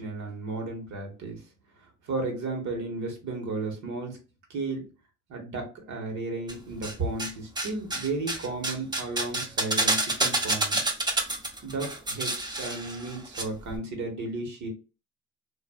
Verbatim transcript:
and modern practice. For example, in West Bengal, a small scale uh, duck uh, rearing in the ponds is still very common alongside uh, chicken farming. Duck eggs and meats are considered delicious